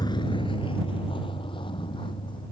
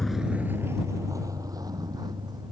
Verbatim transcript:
(no speech)